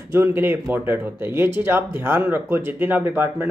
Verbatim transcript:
जो उनके लिए इंपॉर्टेंट होते हैं। ये चीज़ आप ध्यान रखो, जिस दिन आप डिपार्टमेंट